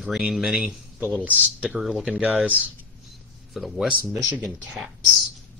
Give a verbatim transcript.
green mini, the little sticker looking guys for the West Michigan Caps.